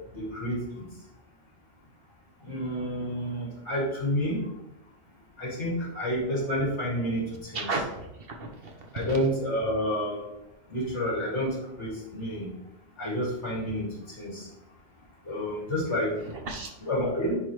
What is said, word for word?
they create it. Mm, I to me, I think I personally find meaning to things. I don't uh, literally. I don't create meaning. I just find meaning to things. Um, just like